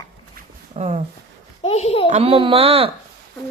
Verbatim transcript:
అమ్మమ్మ